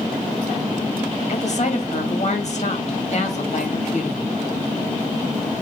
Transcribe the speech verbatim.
At the sight of her, Warren stopped, dazzled by her beauty.